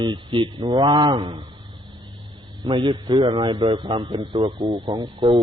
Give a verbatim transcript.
มีจิตว่างไม่ยึดถืออะไรโดยความเป็นตัวกูของกู